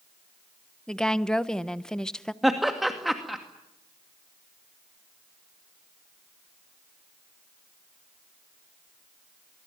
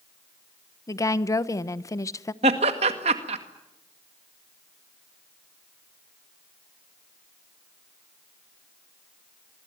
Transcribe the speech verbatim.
The gang drove in and finished filming.